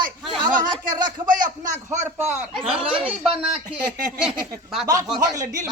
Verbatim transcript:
के रखबे अपना घर पर रानी बना के बात भ गेल डील